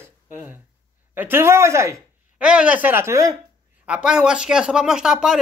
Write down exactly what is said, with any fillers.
É. Tu vai, Moisés? Ei, Moisés, será tu? Rapaz, eu acho que é só pra mostrar a parede.